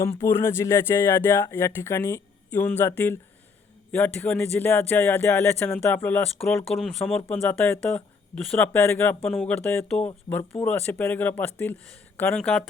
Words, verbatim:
संपूर्ण जिल्ह्याच्या याद्या या ठिकाणी येऊन जातील। या ठिकाणी जिल्ह्याच्या याद्या आल्याच्या नंतर आपल्याला स्क्रॉल करून समोर पण जाता येतं, दुसरा पॅरेग्राफ पण उघडता येतो। भरपूर असे पॅरेग्राफ असतील, कारण का